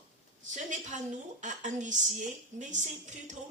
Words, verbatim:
Ce n'est pas nous à initier, mais c'est plutôt